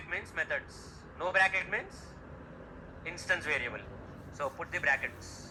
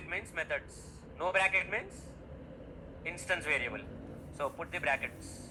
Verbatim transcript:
means methods. No bracket means instance variable. So put the brackets.